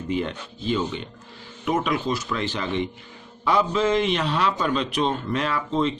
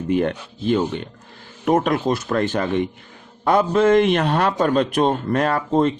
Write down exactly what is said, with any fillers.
दिया है, ये हो गया टोटल कॉस्ट प्राइस आ गई। अब यहाँ पर बच्चों मैं आपको एक